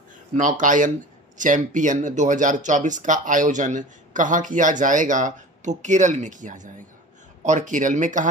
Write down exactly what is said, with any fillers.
नौकायन चैंपियन दो हज़ार चौबीस का आयोजन कहाँ किया जाएगा? तो केरल में किया जाएगा। और केरल में कहाँ